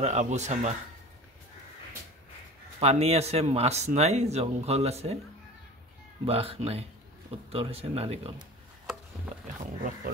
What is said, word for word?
আবু সামা পানী আছে মাছ নাই জংঘল আছে বাঘ নাই উত্তৰ হৈছে নাৰিকল সংগ্ৰহ